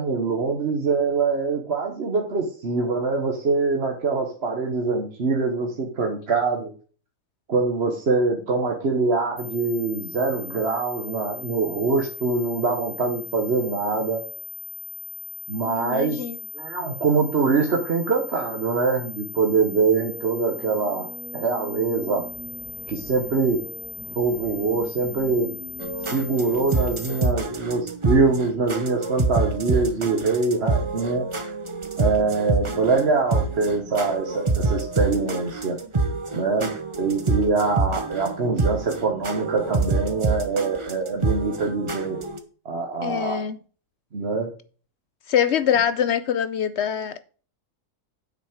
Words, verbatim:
Em Londres, ela é quase depressiva, né? Você, naquelas paredes antigas, você trancado, quando você toma aquele ar de zero graus na, no rosto, não dá vontade de fazer nada. Mas, Imagina. como turista, fiquei encantado, né? De poder ver toda aquela realeza que sempre povoou, sempre figurou nas minhas, nos filmes, nas minhas fantasias de rei e rainha. É, foi legal ter essa, essa, essa experiência, né? E, e a, a pujança econômica também é, é, é bonita de ver. A, a, É. né? Você é vidrado na economia da,